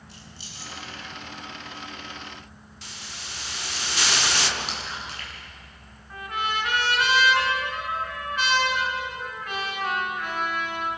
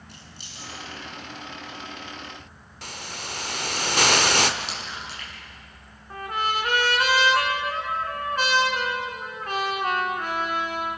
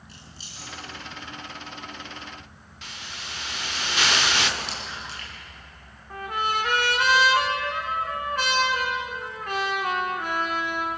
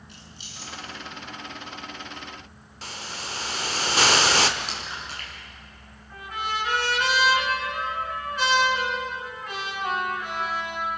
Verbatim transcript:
(no speech)